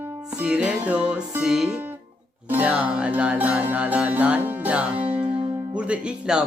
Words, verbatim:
Si, re, do, si, la, la, la, la, la, la, la. Burada ilk la